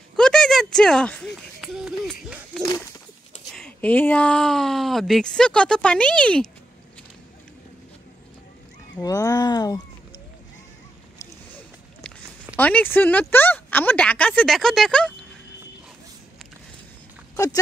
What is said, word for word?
কোথায় যাচ্ছ? এয়া দেখছো কত পানি। ওয়াও অনেক সুন্দর তো। আমার ডাক আছে দেখো দেখো।